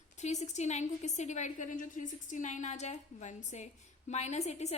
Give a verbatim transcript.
Three sixty nine को किससे divide करें जो थ्री सिक्सटी नाइन आ जाए, वन से। Minus eighty seven